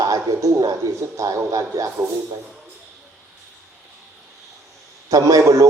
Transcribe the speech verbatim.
ตายจนถึงนาทีสุดท้ายของการจากโลกนี้ไปทำไมบรรลุ